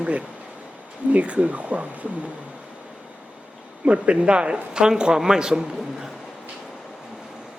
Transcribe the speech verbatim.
สำเร็จนี่คือความสมบูรณ์มันเป็นได้ทั้งความไม่สมบูรณ์นะ